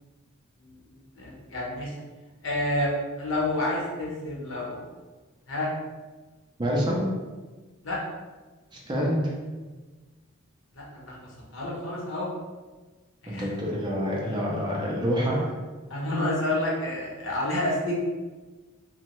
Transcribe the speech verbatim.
يعني ماشي. آمم لو عايز ترسم لو ها؟ مارسون. ستاند. لأ، أنا خلصتها لك خالص أهو. انت بتقولي لو ع... لو لو اللوحة. أنا ناقص أقول لك آآ عليها أستيك.